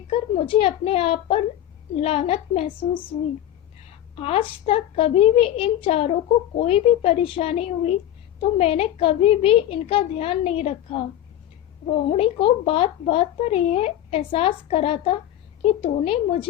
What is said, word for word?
कर मुझे अपने आप पर लानत महसूस हुई। आज तक कभी भी इन चारों को कोई भी परेशानी हुई तो मैंने कभी भी इनका ध्यान नहीं रखा। रोहिणी को बात बात पर यह एहसास करा था कि तूने मुझे